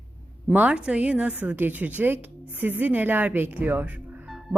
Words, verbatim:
Mart ayı nasıl geçecek? Sizi neler bekliyor?